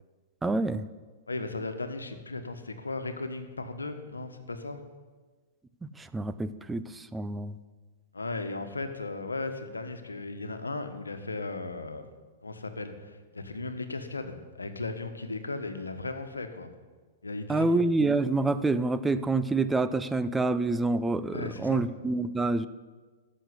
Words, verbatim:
Ah ouais. Oui, bah, ça veut dire le dernier, je sais plus. Attends, c'était quoi? Reckoning par deux? Non, c'est pas ça? Je me rappelle plus de son nom. Ouais, et en fait, euh, ouais, c'est le dernier, parce qu'il y en a un où il a fait. Euh, comment ça s'appelle? Il a fait lui-même les cascades avec l'avion qui décolle et il l'a vraiment fait, quoi. Il a- il Ah faisait. oui, euh, je me rappelle, je me rappelle quand il était attaché à un câble, ils ont re- Ouais, euh, c'est ça. enlevé le montage.